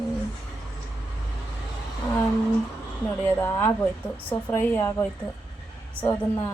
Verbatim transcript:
ನೋಡಿ ಅದು ಆಗೋಯ್ತು. ಸೊ ಫ್ರೈ ಆಗೋಯ್ತು. ಸೊ ಅದನ್ನು